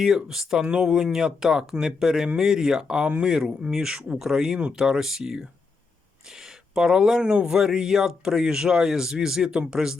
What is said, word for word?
і встановлення так не перемир'я, а миру між Україною та Росією. Паралельно в Ріяд приїжджає з візитом президент